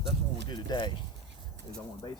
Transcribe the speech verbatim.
that's what we'll do today, is I want to basically